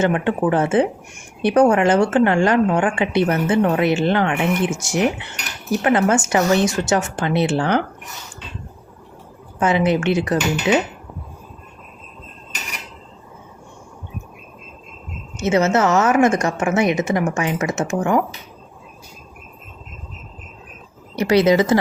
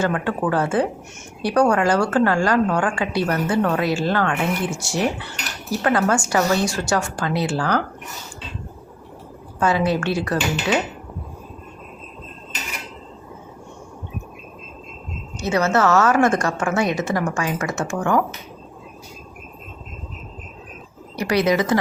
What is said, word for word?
மட்டும் கூடாது. இப்போ ஓரளவுக்கு நல்லா நுர கட்டி வந்து நுரையெல்லாம் அடங்கிருச்சு. இப்போ நம்ம ஸ்டவ்வையும் சுவிட்ச் ஆஃப் பண்ணிடலாம். பாருங்கள் எப்படி இருக்குது அப்படின்ட்டு. இதை வந்து ஆறுனதுக்கு அப்புறம் தான் எடுத்து நம்ம பயன்படுத்த போகிறோம். இப்போ இதை எடுத்து